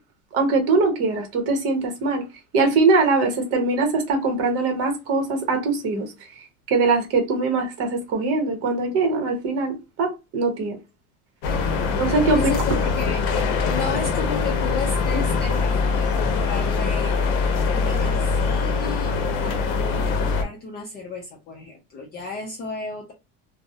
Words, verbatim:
Aunque tú no quieras, tú te sientes mal. Y al final a veces terminas hasta comprándole más cosas a tus hijos que de las que tú misma estás escogiendo. Y cuando llegan al final, ¡pap!, no tienes. No sé qué opinas. Exacto, porque no es como que tú estés dejando de comprarle una medicina, comprarte una cerveza, por ejemplo. Ya eso es otra